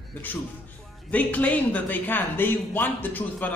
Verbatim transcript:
the truth. They claim that they can, they want the truth, but